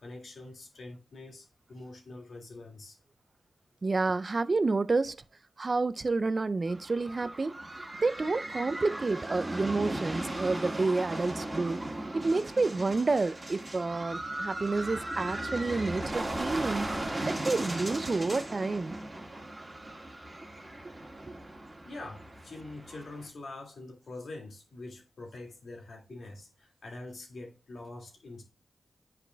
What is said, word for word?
Connection strengthens emotional resilience. Yeah, have you noticed how children are naturally happy? They don't complicate uh, emotions uh, the way adults do. It makes me wonder if uh, happiness is actually a natural feeling that we lose over time. Yeah, chin- children's laughs in the presence, which protects their happiness. Adults get lost in